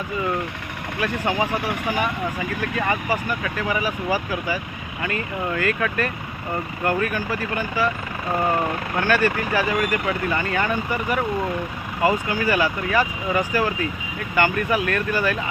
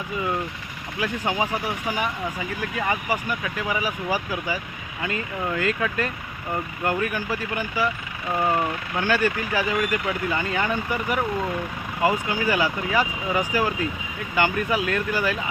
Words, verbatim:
आज आपल्याशी संवाद साधत असताना सांगितलं की आजपासून खड्डे भरायला सुरुवात करत आहेत आणि हे खड्डे गौरी गणपतीपर्यंत भरण्यात येतील ज्या ज्यावेळी ते पडतील आणि यानंतर जर पाऊस कमी झाला तर याच रस्त्यावरती एक डांबरीचा लेअर दिला जाईल।